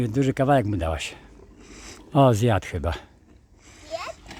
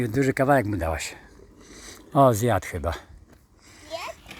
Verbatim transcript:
Duży kawałek mu dałaś. O, zjadł chyba.